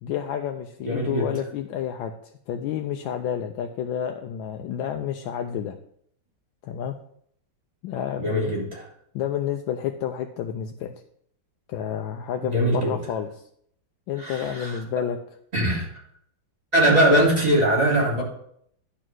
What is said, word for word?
دي حاجة مش في ايده جميل ولا في جدا. ايد اي حد، فدي مش عدالة، ده كده ما ده مش عدل ده. تمام. ده جميل ب... جدا. ده بالنسبة لحتة وحتة بالنسبة لي، كحاجة من جميل بره جدا. خالص. انت بقى بالنسبة لك؟ انا بقى بنفي العداله عن